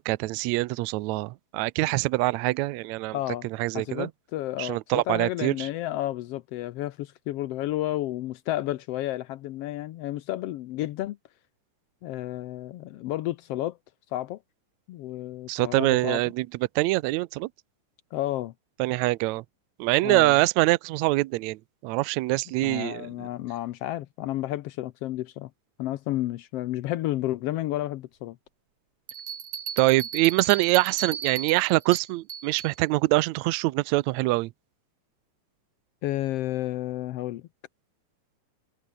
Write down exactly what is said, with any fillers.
كتنسيق انت توصل لها، اكيد حاسبات على حاجه، يعني انا اه متاكد ان حاجه زي كده حاسبات عشان اه حاسبات الطلب على عليها حاجة، لأن كتير. هي اه بالظبط هي فيها فلوس كتير برضو حلوة، ومستقبل شوية إلى حد ما، يعني هي مستقبل جدا. آه برضو اتصالات صعبة، اتصالات وكهرباء تقريبا صعبة. دي بتبقى التانية تقريبا، اتصالات اه تاني حاجه اه. مع ان اه اسمع ان هي قسم صعبه جدا، يعني ما اعرفش الناس ليه. ما, ما, ما مش عارف، انا ما بحبش الاقسام دي بصراحه. انا اصلا مش مش بحب البروجرامينج ولا بحب الاتصالات. طيب ايه مثلا، ايه احسن يعني، ايه احلى قسم مش محتاج مجهود قوي عشان تخشه وفي نفس الوقت هو حلو قوي؟ أه هقول